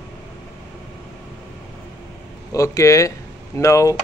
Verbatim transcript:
Okay, now